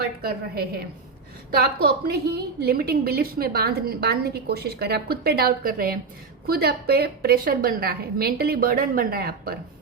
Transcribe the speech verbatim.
Hurt कर रहे हैं। तो आपको अपने ही लिमिटिंग बिलीफ्स में बांध बांधने की कोशिश कर रहे हैं, आप खुद पे डाउट कर रहे हैं, खुद आप पे प्रेशर बन रहा है, मेंटली बर्डन बन रहा है आप पर।